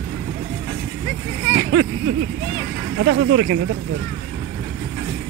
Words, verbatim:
هتاخد دورك انت هتاخد دورك.